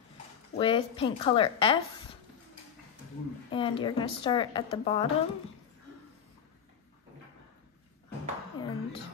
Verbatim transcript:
with paint color F. And you're gonna start at the bottom. And